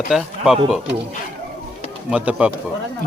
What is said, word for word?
తర్వాత పప్పు ముద్దపప్పు